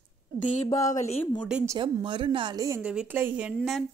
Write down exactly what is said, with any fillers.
தீபாவளி முடிஞ்ச மறுநாள் எங்கள் வீட்டில் என்னன்னு